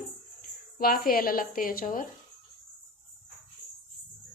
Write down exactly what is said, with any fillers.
वाफ यायला लागते याच्यावर.